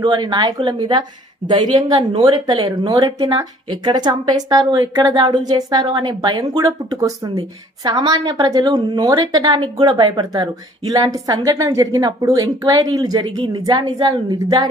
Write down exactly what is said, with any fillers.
అని నాయకుల మీద ధైర్యంగా నోరెత్తలేరు. నోరెత్తినా ఎక్కడ చంపేస్తారో ఎక్కడ దాడులు చేస్తారో అనే భయం కూడా పుట్టుకొస్తుంది. సామాన్య ప్రజలు నోరెత్తడానికి కూడా భయపడతారు. ఇలాంటి సంఘటనలు జరిగినప్పుడు ఎంక్వైరీలు జరిగి నిజానిజాలు నిర్ధారి